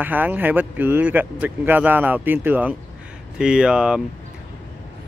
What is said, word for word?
hãng hay bất cứ garage nào tin tưởng thì uh,